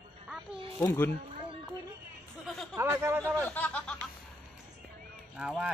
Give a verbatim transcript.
Api. Unggun. Unggun. Awas, awas, awas. Awas.